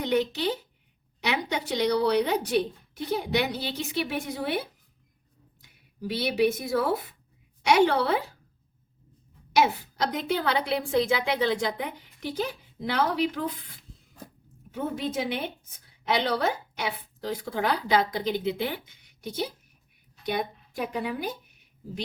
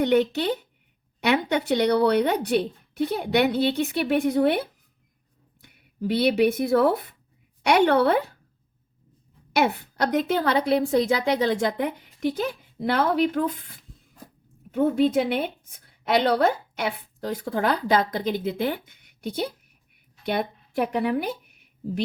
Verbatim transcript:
लेके एम तक चलेगा वो होएगा जे, ठीक है। देन ये किसके बेसिस हुए, B A basis of L over F. अब देखते हैं हमारा क्लेम सही जाता है गलत जाता है, ठीक है। Now we proof proof B generates L over F, तो इसको थोड़ा डार्क करके लिख देते हैं, ठीक है। क्या चेक करना हमने,